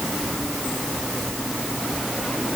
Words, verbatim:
(no speech)